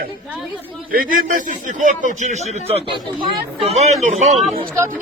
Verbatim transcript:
Един месец не ходят на училище децата. Това е нормално.